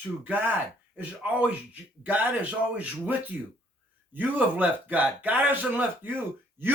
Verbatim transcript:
to God. Is always, God is always with you. You have left God. God hasn't left you. You